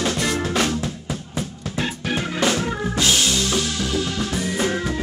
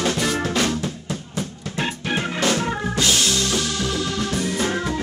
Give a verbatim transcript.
(no speech)